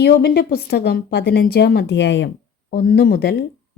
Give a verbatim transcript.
ഇയ്യോബിന്റെ പുസ്തകം പതിനഞ്ചാം അധ്യായം ഒന്ന് മുതൽ